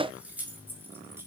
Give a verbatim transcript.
(no speech)